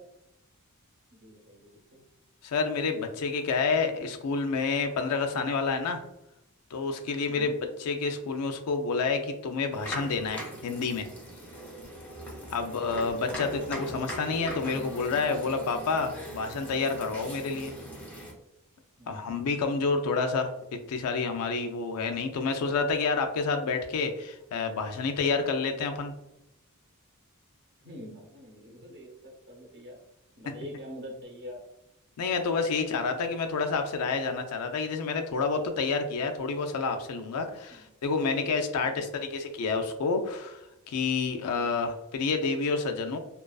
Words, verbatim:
Sir मेरे बच्चे के क्या है, स्कूल में पंद्रह अगस्त आने वाला है ना, तो उसके लिए मेरे बच्चे के स्कूल में उसको बोला है कि तुम्हें भाषण देना है हिंदी में। अब अ, बच्चा तो इतना कुछ समझता नहीं है, तो मेरे को बोल रहा है, बोला पापा भाषण तैयार करवाओ मेरे लिए। अब हम भी कमज़ोर थोड़ा सा, इतनी सारी हमारी वो है नहीं, तो मैं सोच रहा था कि यार आपके साथ बैठ के अ, भाषण ही तैयार कर लेते हैं अपन। हम्म, भाषण बिल्कुल एक साथ कर लो तैयार। बताइए क्या मदद चाहिए आप। नहीं, मैं तो बस यही चाह रहा था कि मैं थोड़ा सा आपसे राय जानना चाह रहा था कि जैसे मैंने थोड़ा बहुत तो तैयार किया है, थोड़ी बहुत सलाह आपसे लूंगा। देखो मैंने क्या स्टार्ट इस तरीके से किया है उसको कि अ, प्रिय देवी और सज्जनों,